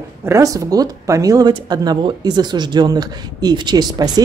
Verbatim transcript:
раз в год помиловать одного из осужденных и в честь спасения